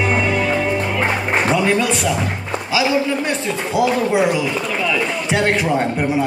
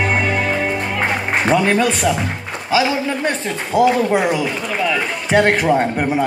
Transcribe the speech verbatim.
Ronnie Milsap. I wouldn't have missed it. All the world. Derek Ryan, a bit of an